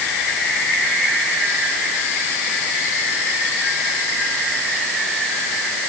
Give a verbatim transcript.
(no speech)